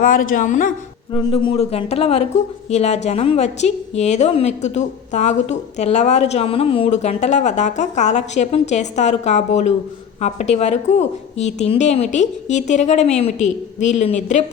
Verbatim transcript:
తెల్లవారుజామున రెండు మూడు గంటల వరకు ఇలా జనం వచ్చి ఏదో మెక్కుతూ తాగుతూ తెల్లవారుజామున మూడు గంటల దాకా కాలక్షేపం చేస్తారు కాబోలు. అప్పటి వరకు ఈ తిండేమిటి, ఈ తిరగడమేమిటి, వీళ్ళు నిద్ర